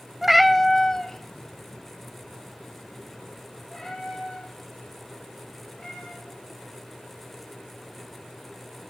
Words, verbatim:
(no speech)